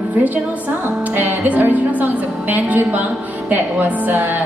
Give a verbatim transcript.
original song. And this original song is a Manjubang that was uh,